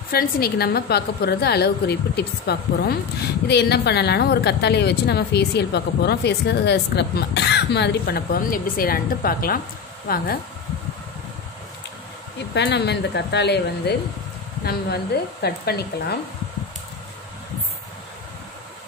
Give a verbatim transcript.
Friends, இன்றைக்கி நம்ம பார்க்க போகிறது அளவு குறிப்பு டிப்ஸ் பார்க்க போகிறோம். இது என்ன பண்ணலான்னா, ஒரு கத்தாழையை வச்சு நம்ம ஃபேஷியல் பார்க்க போகிறோம். ஃபேஸில் ஸ்க்ரப் மாதிரி பண்ண போகிறோம். எப்படி செய்யலான்ட்டு பார்க்கலாம் வாங்க. இப்போ நம்ம இந்த கத்தாழையை வந்து நம்ம வந்து கட் பண்ணிக்கலாம்.